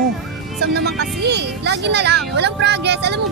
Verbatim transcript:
Sam naman kasi. Lagi na lang. Walang progress. Alam mo